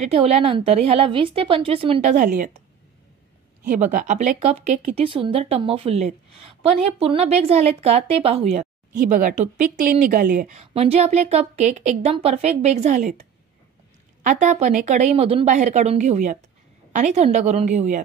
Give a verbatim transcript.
ठेवल्यानंतर ह्याला वीस ते पंचवीस मिनिटं झाली आहेत. हे बघा आपले कप केक किती सुंदर टम्म फुललेत. पण हे पूर्ण बेक झालेत का ते पाहूयात. ही बघा टूथपिक क्लीन निघाली आहे, म्हणजे आपले कप केक एकदम परफेक्ट बेक झालेत. आता आपण हे कढईमधून बाहेर काढून घेऊयात आणि थंड करून घेऊयात.